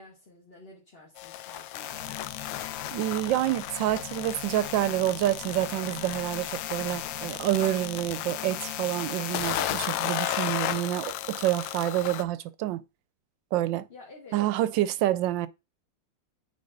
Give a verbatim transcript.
yersiniz, neler içersiniz? Yani tatil ve sıcak yerler olacağı için zaten biz de herhalde çok böyle e, ağır bu et falan ürünler o şekilde düşünmüyorum. Yine o taraflarda da daha çok değil mi? Böyle Ya evet daha hafif sebze